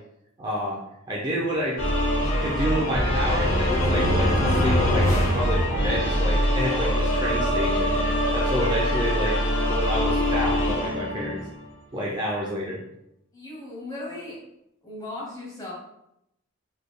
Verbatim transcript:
uh, I did what I could do with my power, and it was like like sleep like on a public bench, like in like this train station until eventually like when I was found by like my parents, like hours later. You literally lost yourself